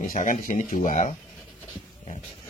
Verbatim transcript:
Misalkan di sini jual, ya,